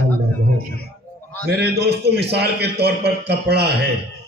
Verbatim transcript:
मेरे दोस्तों, मिसाल के तौर पर कपड़ा है।